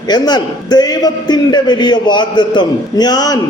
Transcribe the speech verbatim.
എന്നാൽ ദൈവത്തിന്റെ വലിയ വാഗ്ദത്തം, ഞാൻ